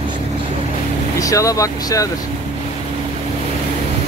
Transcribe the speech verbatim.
İnşallah bakmışlardır.